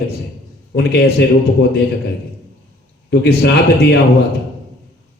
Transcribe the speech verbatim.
से उनके ऐसे रूप को देख करके, क्योंकि श्राप दिया हुआ था।